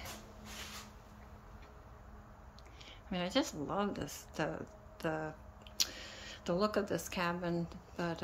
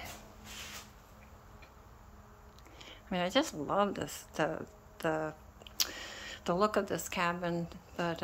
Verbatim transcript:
I mean, I just love this, the, the, the look of this cabin, but